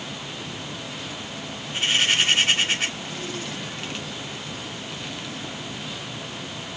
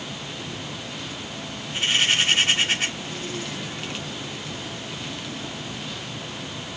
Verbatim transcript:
(no speech)